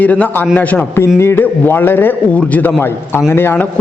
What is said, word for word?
ഇരുന്ന അന്വേഷണം പിന്നീട് വളരെ ഊർജിതമായി. അങ്ങനെയാണ്